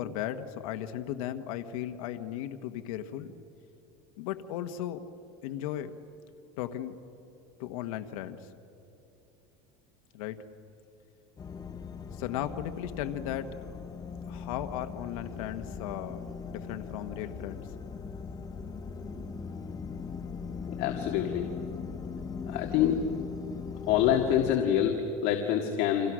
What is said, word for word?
or bad, so I listen to them. I feel I need to be careful, but also enjoy talking to online friends, right? So now could you please tell me that how are online friends uh, different from real friends? Absolutely. I think online friends and real life friends can